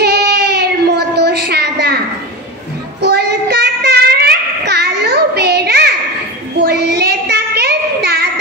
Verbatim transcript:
মতো সাদা কলকাতার কালো বেড়া বললে